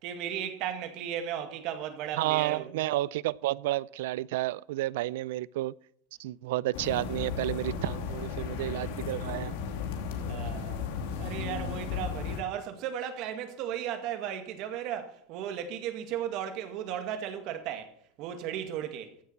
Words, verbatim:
कि मेरी एक टांग नकली है, मैं हॉकी का बहुत बड़ा प्लेयर हाँ, हूँ। मैं हॉकी का बहुत बड़ा खिलाड़ी था। उदय भाई ने मेरे को, बहुत अच्छे आदमी है, पहले मेरी टांग तोड़ी फिर मुझे इलाज भी करवाया। अरे यार वो इतना बड़ी था, और सबसे बड़ा क्लाइमेक्स तो वही आता है भाई कि जब है ना वो लकी के पीछे वो दौड़ के वो दौड़ना चालू करता है वो छड़ी छोड़ के,